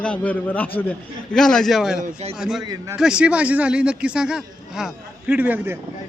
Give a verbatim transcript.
बरं बरं असू द्या, घाला जेवायला. आणि कशी भाजी झाली नक्की सांगा. हा फीडबॅक द्या.